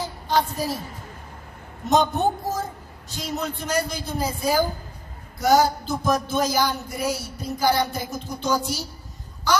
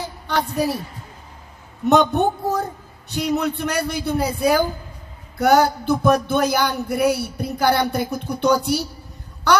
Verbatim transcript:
ați venit. Mă bucur și îi mulțumesc lui Dumnezeu că după doi ani grei prin care am trecut cu toții,